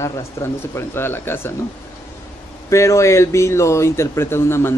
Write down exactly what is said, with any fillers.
arrastrándose para entrar a la casa, ¿no? Pero Elvi lo interpreta de una manera